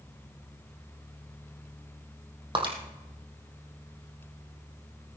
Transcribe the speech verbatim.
(no speech)